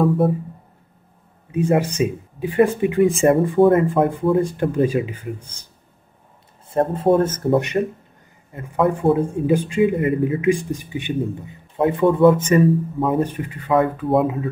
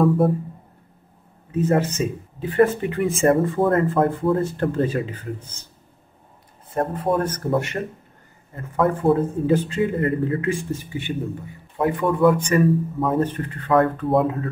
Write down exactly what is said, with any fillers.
number, these are same. Difference between seven four and five four is temperature difference. seven four is commercial and five four is industrial and military specification number. five four works in minus fifty-five to one hundred